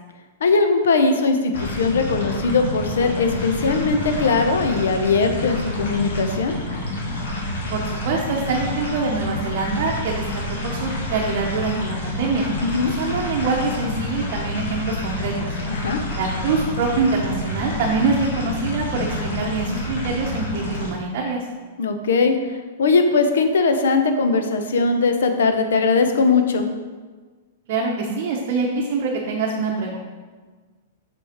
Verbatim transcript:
¿Hay algún país o institución reconocido por ser especialmente claro y abierto en su comunicación? Por supuesto, está el ejemplo de Nueva Zelanda, que destacó por su realidad durante la pandemia, Ujú, usando un lenguaje sencillo y también ejemplos concretos. ajá. La Cruz Roja Internacional también es reconocida por explicar bien sus criterios en crisis humanitarias. Ok. Oye, pues qué interesante conversación de esta tarde. Te agradezco mucho. Claro que sí, estoy aquí siempre que tengas una pregunta.